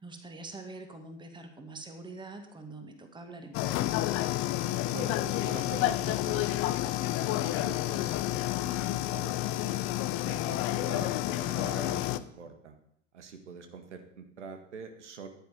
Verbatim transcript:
Me gustaría saber cómo empezar con más seguridad cuando me toca hablar en público. Así puedes concentrarte solo